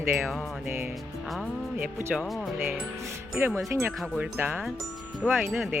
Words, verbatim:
네요. 네. 아, 예쁘죠? 네. 이름은 생략하고 일단 이 아이는 네.